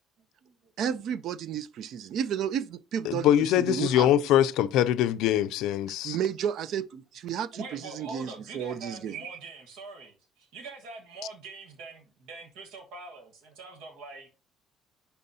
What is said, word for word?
Everybody needs preseason. If you know, if people don't. But you said this is your own first competitive game since major. I said we had two Wait, preseason well, games before this game. One game, sorry, you guys had more games than than Crystal Palace in terms of like